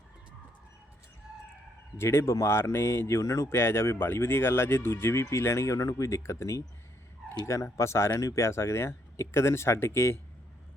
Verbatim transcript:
ਜਿਹੜੇ ਬਿਮਾਰ ਨੇ ਜੇ ਉਹਨਾਂ ਨੂੰ ਪਿਆਇਆ ਜਾਵੇ ਬਾਹਲੀ ਵਧੀਆ ਗੱਲ ਆ, ਜੇ ਦੂਜੇ ਵੀ ਪੀ ਲੈਣਗੇ ਉਹਨਾਂ ਨੂੰ ਕੋਈ ਦਿੱਕਤ ਨਹੀਂ, ਠੀਕ ਆ ਨਾ। ਆਪਾਂ ਸਾਰਿਆਂ ਨੂੰ ਹੀ ਪਿਆ ਸਕਦੇ ਹਾਂ। ਇੱਕ ਦਿਨ ਛੱਡ ਕੇ